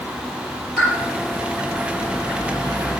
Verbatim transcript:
(no speech)